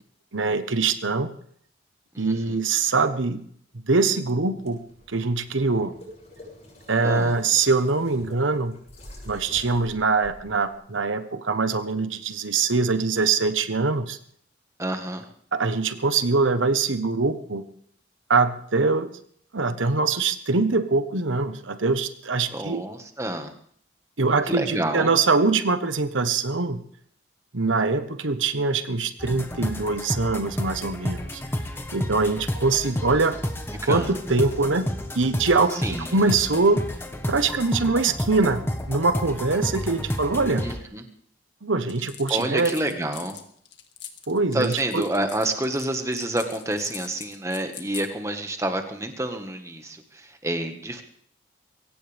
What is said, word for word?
né, cristão, e Uhum. sabe, desse grupo que a gente criou, eh, se eu não me engano, nós tínhamos na na na época mais ou menos de dezesseis a dezessete anos, Aham. a a gente conseguiu levar esse grupo até os até os nossos trinta e poucos anos, até os acho que Nossa, eu muito acredito que a legal. nossa última apresentação, na época eu tinha acho que uns trinta e dois anos, mais ou menos. Então a gente conseguiu olha quanto Bacana. tempo, né. E de algo que Sim. começou praticamente numa esquina, numa conversa que a gente falou: "Olha, Uhum. hoje a gente curte Olha que rap". legal. Pois, Tá a gente foi vendo? A as coisas às vezes acontecem assim, né, e é como a gente estava comentando no início, é dif